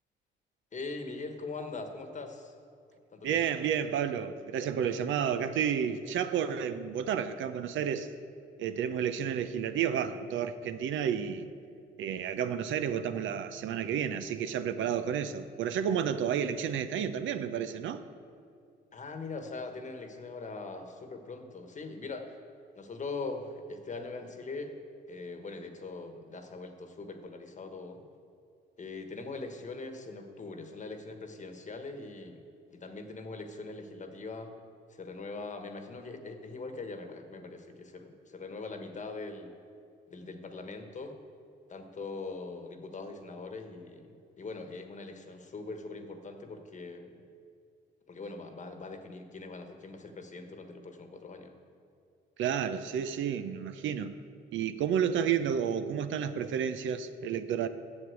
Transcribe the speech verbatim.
Hey Miguel, ¿cómo andas? ¿Cómo estás? Tanto Bien, tiempo. bien, Pablo. Gracias por el llamado. Acá estoy ya por eh, votar. Acá en Buenos Aires eh, tenemos elecciones legislativas, va, en toda Argentina y eh, acá en Buenos Aires votamos la semana que viene, así que ya preparados con eso. Por allá, ¿cómo anda todo? Hay elecciones este año también, me parece, ¿no? Ah, mira, o sea, tienen elecciones ahora súper pronto. Sí, mira, nosotros este año acá en Chile, eh, bueno, de hecho ya se ha vuelto súper polarizado todo. Eh, tenemos elecciones en octubre, son las elecciones presidenciales y, y también tenemos elecciones legislativas. Se renueva, me imagino que es, es igual que allá, me, pare- me parece, que se, se renueva la mitad del, del, del Parlamento, tanto diputados y senadores. Y, y bueno, que es una elección súper, súper importante porque, porque bueno, va, va, va a definir quiénes van a, ser- quién va a ser presidente durante los próximos cuatro años. Claro, sí, sí, me imagino. ¿Y cómo lo estás viendo o cómo están las preferencias electorales?